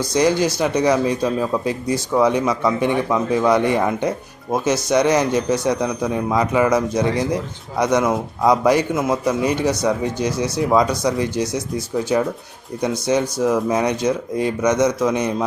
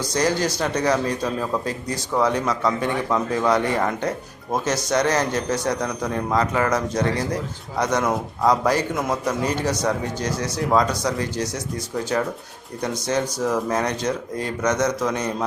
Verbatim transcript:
Sale చేసినట్టుగా మీతో మీ ఒక పిక్ తీసుకోవాలి, మా కంపెనీకి పంపివ్వాలి అంటే ఓకే సరే అని చెప్పేసి అతనితో నేను మాట్లాడడం జరిగింది. అతను ఆ బైక్ను మొత్తం నీట్గా సర్వీస్ చేసేసి వాటర్ సర్వీస్ చేసేసి తీసుకొచ్చాడు. ఇతను సేల్స్ మేనేజర్ ఈ బ్రదర్తోని